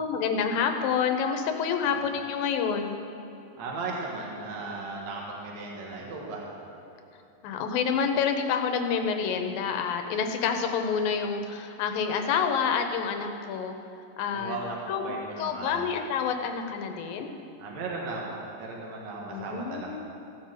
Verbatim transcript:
Magandang hapon, kamusta po yung hapon ninyo ngayon? Ah, maayos naman na nakapagmeryenda na. Ikaw ba? Ah, okey naman pero hindi pa ako nagmemeryenda at inasikaso ko muna yung aking asawa at yung anak ko. Ah, Wow, ikaw napakabait mo ikaw ba naman. may asawa at anak ka na din? Ah, meron na ako. Meron naman na akong asawa at anak. Hmm.